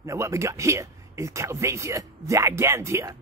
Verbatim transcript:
Now what we got here is Calvasia gigantea.